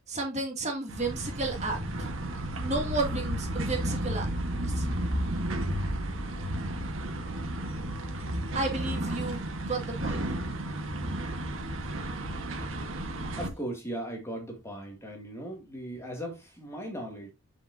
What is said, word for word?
Something, some whimsical act. No more whims, whimsical acts. I believe you got the point. Of course, yeah, I got the point, and you know, the as of my knowledge,